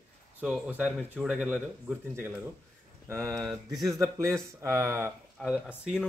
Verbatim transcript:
So ఒకసారి మీరు చూడగలరు, గుర్తించగలరు. This is the place. ఆ సీను